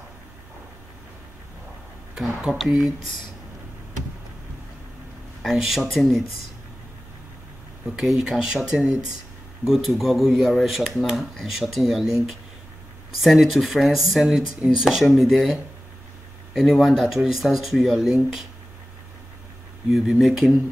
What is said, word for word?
Can copy it and shorten it. Okay, you can shorten it. Go to Google U R L shortener and shorten your link. Send it to friends, send it in social media. Anyone that registers through your link, you'll be making